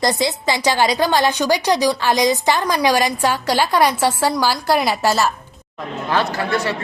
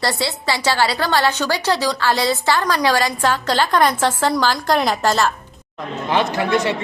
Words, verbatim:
तसेच त्यांच्या कार्यक्रमाला शुभेच्छा देऊन आलेले स्टार मान्यवरांचा कलाकारांचा सन्मान करण्यात आला। आज खानदेशातील